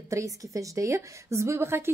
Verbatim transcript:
الطريس كيفاش داير. الزويبه